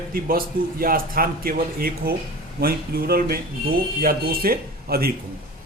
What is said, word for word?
व्यक्ति, वस्तु या स्थान केवल एक हो, वहीं प्लूरल में दो या दो से अधिक हो।